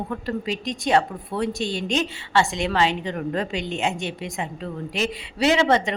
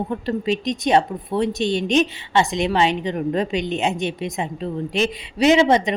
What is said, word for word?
ముహూర్తం పెట్టించి అప్పుడు ఫోన్ చేయండి, అసలే మా ఆయనకి రెండో పెళ్ళి అని చెప్పేసి అంటూ ఉంటే వీరభద్ర